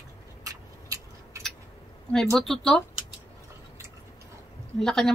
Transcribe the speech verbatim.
May buto to. Laki ng